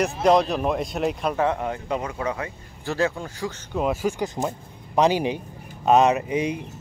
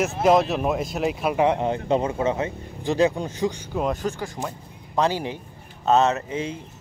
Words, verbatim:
সেচ দেওয়ার জন্য এসেলে এই খালটা ব্যবহার করা হয় যদি এখন শুষ্ক শুষ্ক সময় পানি নেই। আর এই